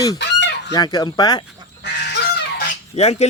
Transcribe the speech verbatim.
Yang keempat. Yang kelima.